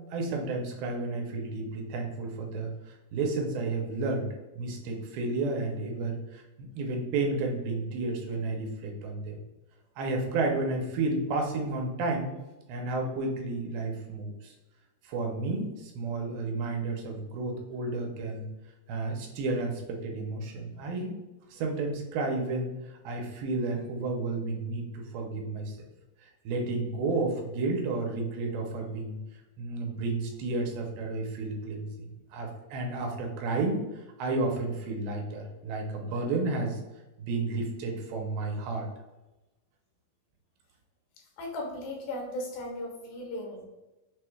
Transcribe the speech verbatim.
I sometimes cry when I feel deeply thankful for the lessons I have learned. Mistake, failure, and even, even pain can bring tears when I reflect on them. I have cried when I feel passing on time and how quickly life moves. For me, small reminders of growth older can uh, steer unexpected emotion. I sometimes cry when I feel an overwhelming need to forgive myself. Letting go of guilt or regret of being mm, brings tears after I feel cleansing. Af- And after crying, I often feel lighter, like a burden has been lifted from my heart. I completely understand your feeling.